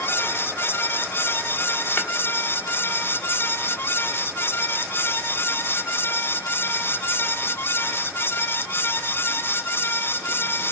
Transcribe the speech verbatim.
(no speech)